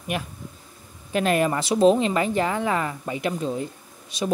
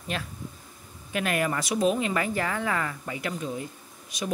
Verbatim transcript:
nha. Cái này mã số bốn em bán giá là bảy trăm rưỡi.